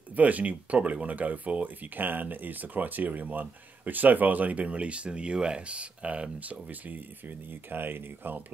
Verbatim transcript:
The version you probably want to go for, if you can, is the Criterion one, which so far has only been released in the U S. Um, so obviously, if you're in the U K and you can't play